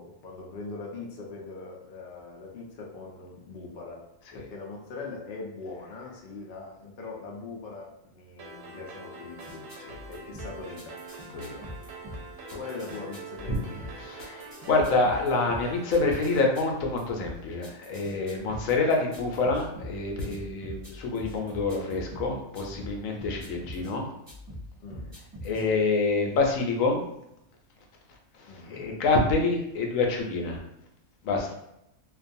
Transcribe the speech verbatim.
Quando prendo la pizza, prendo la, la pizza con bufala, sì. Perché la mozzarella è buona, sì, la, però la bufala mi, mi piace molto di più, è saporita. Qual è la tua pizza preferita? Guarda, la mia pizza preferita è molto molto semplice, è mozzarella di bufala, e, e sugo di pomodoro fresco, possibilmente ciliegino, mm. e basilico, capperi e due acciughine, basta.